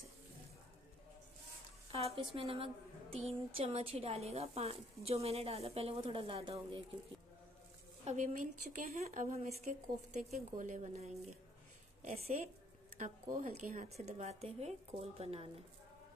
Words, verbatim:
आप इसमें नमक तीन चम्मच ही डालेगा, पाँच जो मैंने डाला पहले वो थोड़ा ज़्यादा हो गया क्योंकि अब ये मिल चुके हैं। अब हम इसके कोफ्ते के गोले बनाएंगे। ऐसे आपको हल्के हाथ से दबाते हुए गोल बनाना है।